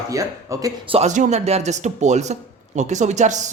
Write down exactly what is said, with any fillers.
here. Okay, so assume that they are just poles. Okay, so which are